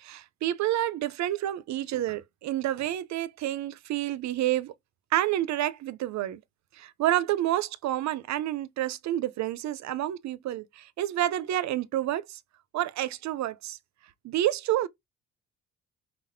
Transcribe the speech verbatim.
People are different from each other in the way they think, feel, behave, and interact with the world. One of the most common and interesting differences among people is whether they are introverts or extroverts. These two